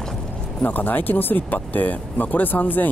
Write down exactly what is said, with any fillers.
なんかナイキのスリッパって、まあ、これさんぜん